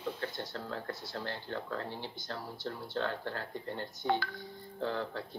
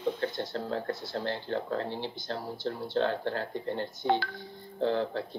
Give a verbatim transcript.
bekerja sama kerjasama yang dilakukan ini bisa muncul-muncul alternatif energi uh, bagi